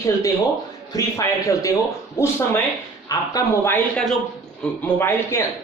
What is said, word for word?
खेलते हो, free fire खेलते हो, उस समय आपका मोबाइल का जो मोबाइल के